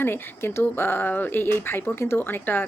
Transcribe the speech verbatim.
এখানে কিন্তু এই এই ভাইপোর কিন্তু অনেকটা